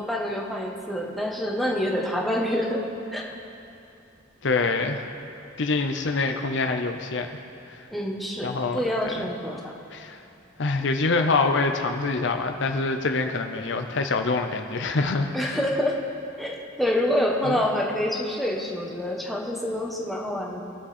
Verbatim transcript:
半个月换一次，但是那你也得爬半个月。对，毕竟室内空间还是有限。嗯，是，然后不一样的选择吧。哎，有机会的话我会尝试一下嘛，但是这边可能没有，太小众了感觉。对，如果有碰到的话，可以去试一试，我觉得尝试新东西蛮好玩的。